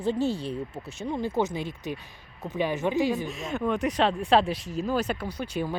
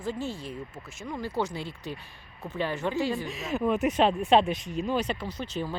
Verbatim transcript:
З однією поки що. Ну, не кожен рік ти купляєш гортензію, от, і садиш її. Ну, ось в якому случаї, у мене